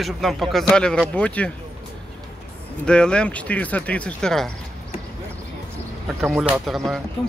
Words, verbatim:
Чтобы нам показали в работе ди эл эм четыреста тридцать два, аккумуляторная.